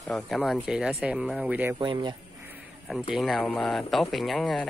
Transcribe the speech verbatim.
Rồi, cảm ơn anh chị đã xem video của em nha. Anh chị nào mà tốt thì nhắn